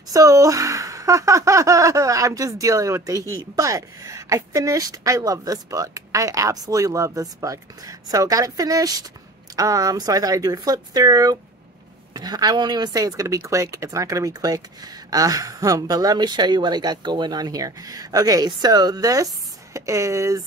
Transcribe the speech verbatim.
So I'm just dealing with the heat, but I finished. I love this book. I absolutely love this book. So got it finished. Um, so I thought I'd do a flip through. I won't even say it's going to be quick. It's not going to be quick. Um, but let me show you what I got going on here. Okay, so this is